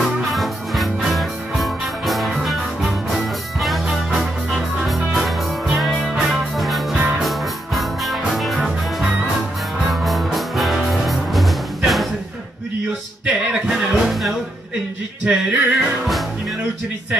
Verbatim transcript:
ふりをしてバカな女を演じてる今のうちにせ